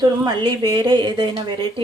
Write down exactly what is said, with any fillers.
మళ్ళీ వేరే ఏదైనా వెరైటీ